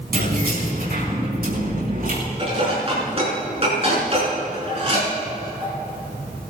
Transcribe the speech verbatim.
(no speech)